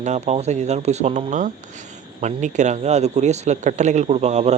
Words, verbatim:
என்ன பாவம் செஞ்சிருந்தாலும் போய் சொன்னோம்னா மன்னிக்கிறாங்க. அதுக்குரிய சில கட்டளைகள் கொடுப்பாங்க. அப்புறம்